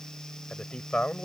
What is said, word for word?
Had a deep bound.